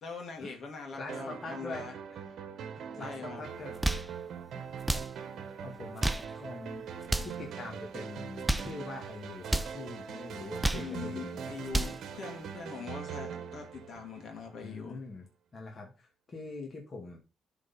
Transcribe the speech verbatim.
แล้วนางเอกก็น่ารักด้วยทำอะไรใช่ครับของผมมาของที่ติดตามจะเป็นชื่อว่าไอ้ที่ที่ไอยูเพื่อนเพื่อนผมก็เคยก็ติดตามเหมือนกันครับไอยูนั่นแหละครับที่ที่ผม